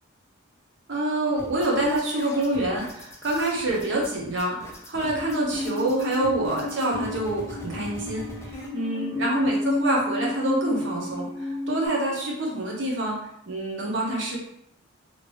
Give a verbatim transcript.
呃，我有带他去过公园，刚开始比较紧张，后来看到球还有我叫他就很开心。嗯，然后每次户外回来他都更放松，多带他去不同的地方，嗯，能帮他适